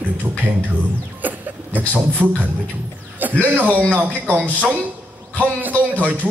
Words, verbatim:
được Chúa khen thưởng, được sống phước hạnh với Chúa. Linh hồn nào khi còn sống không tôn thờ Chúa